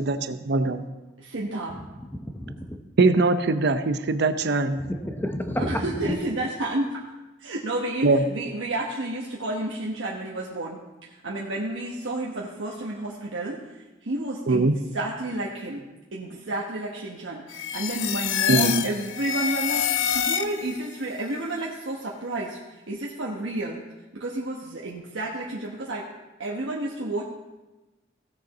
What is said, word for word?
Siddha, well done. Siddha. He's not Siddha, he's Siddha Chan. Siddha Chan. No, we, yeah. we we actually used to call him Shin Chan when he was born. I mean, when we saw him for the first time in hospital, he was mm-hmm. exactly like him. Exactly like Shin Chan. And then my mom, mm-hmm. everyone was like, what? Is this real? Everyone was like so surprised. Is this for real? Because he was exactly like Shin Chan. Because I, everyone used to vote